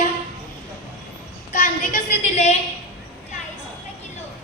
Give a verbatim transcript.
कांदे कसे दिले? चाळीस रुपये किलो.